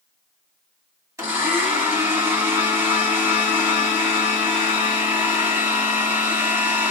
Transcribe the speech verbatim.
(no speech)